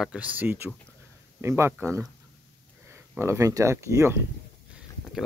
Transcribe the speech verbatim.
Sítio, bem bacana. Ela vem até aqui, ó.